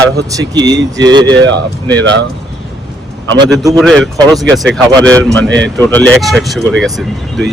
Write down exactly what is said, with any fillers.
আর হচ্ছে কি যে আপনারা আমাদের দুপুরের খরচ গেছে খাবারের মানে টোটালি একশো একশো করে গেছে দুই